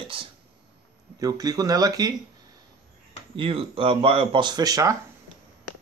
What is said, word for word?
Eu clico nela aqui e eu posso fechar.